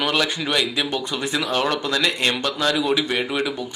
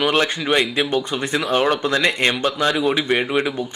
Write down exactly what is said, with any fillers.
നൂറ് ലക്ഷം രൂപ Indian box ഓഫീസിൽ നിന്നും അതോടൊപ്പം തന്നെ എൺപത്തിനാല് കോടി വേൾഡ് വൈഡ് ബോക്സ്